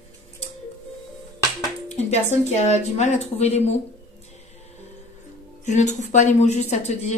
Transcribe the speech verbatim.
Une personne qui a du mal à trouver les mots. Je ne trouve pas les mots justes à te dire.